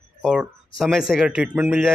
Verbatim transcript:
और समय से अगर ट्रीटमेंट मिल जाए